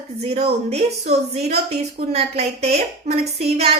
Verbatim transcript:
Zero ఉంది. So zero తీసుకున్నట్లయితే మనకి సి వాల్యూ